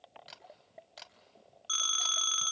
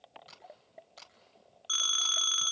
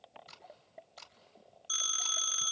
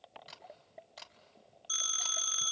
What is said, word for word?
(no speech)